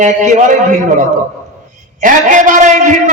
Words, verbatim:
একেবারে ভিন্ন রকম, একেবারে ভিন্ন।